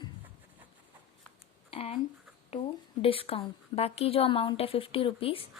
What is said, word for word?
and to discount, बाकी जो amount है फिफ्टी रुपीज़